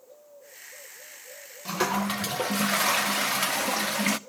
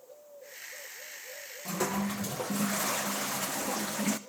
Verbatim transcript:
(no speech)